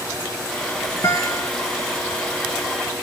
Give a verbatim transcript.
(no speech)